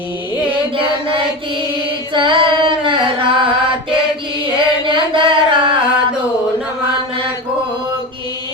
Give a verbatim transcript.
जनकी चंद्रा ते किए नंदरा दोन मन को